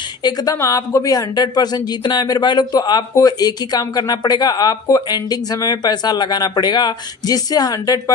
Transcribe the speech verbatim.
एकदम आपको भी हंड्रेड परसेंट जीतना है मेरे भाई लोग, तो आपको एक ही काम करना पड़ेगा, आपको एंडिंग समय में पैसा लगाना पड़ेगा, जिससे हंड्रेड